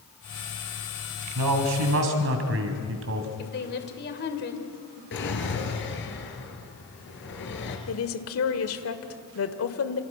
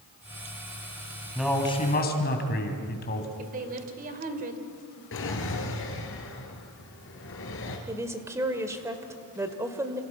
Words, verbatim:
No, she must not grieve, he told. If they live to be a hundred. It is a curious fact that often the